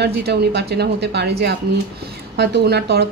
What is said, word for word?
যেটা উনি পাচ্ছে না, হতে পারে যে আপনি হয়তো ওনার তরফ